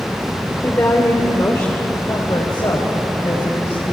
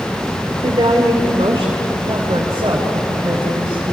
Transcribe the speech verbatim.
Two thousand motion.